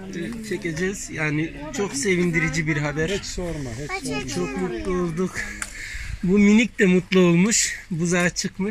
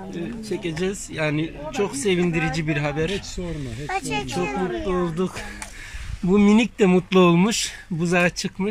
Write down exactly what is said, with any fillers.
çekeceğiz. Yani çok sevindirici bir haber. Hiç sorma, hiç sorma. Çok mutlu olduk. Bu minik de mutlu olmuş. Buzağa çıkmış.